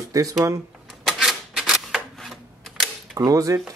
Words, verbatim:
this one, close it,